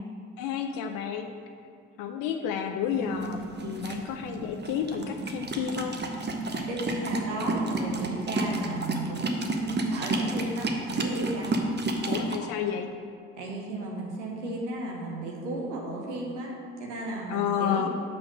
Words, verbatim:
À, chào bạn. Không biết là buổi giờ bạn có hay giải trí bằng cách xem phim không? Cái lý do đó mình ra ở phim đó. Ủa, tại sao vậy? Tại vì khi mà mình xem phim á là mình bị cuốn vào bộ phim á, cho nên là ờ.